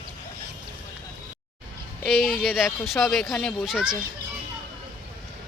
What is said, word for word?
এই যে দেখো সব এখানে বসেছে।